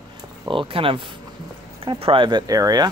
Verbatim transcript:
little kind of kind of private area.